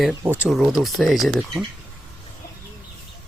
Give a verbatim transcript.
প্রচুর রোদ উঠছে, এই যে দেখুন।